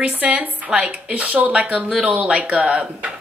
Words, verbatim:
scents, like it showed like a little like a